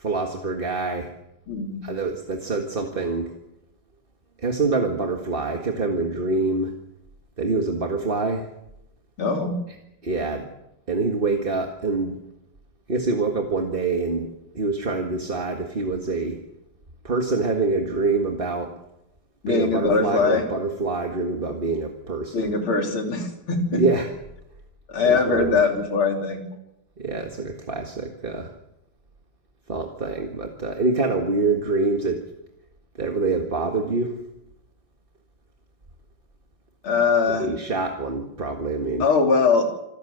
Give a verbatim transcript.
philosopher guy. Mm. I that, that said something. It was something about a butterfly. I kept having a dream that he was a butterfly. Oh. Yeah, and he'd wake up, and I guess he woke up one day and he was trying to decide if he was a person having a dream about being, being a, butterfly, a butterfly, or a butterfly dreaming about being a person. Being a person. Yeah. I have heard that before, I think. Yeah, it's like a classic uh, thought thing. But uh, any kind of weird dreams that that really have bothered you? Uh, he shot one, probably. I mean. Oh well.